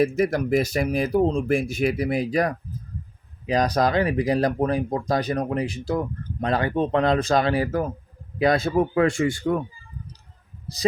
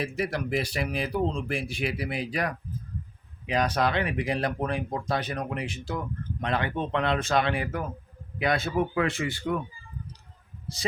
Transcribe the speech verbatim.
Ang best time nito, one twenty-seven media. Kaya sa akin, ibigyan lang po ng importansya ng connection to. Malaki po panalo sa akin ito. Kaya siya po first choice ko.